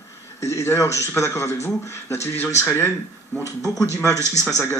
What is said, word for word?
Et, et d'ailleurs, je ne suis pas d'accord avec vous, la télévision israélienne montre beaucoup d'images de ce qui se passe à Gaza.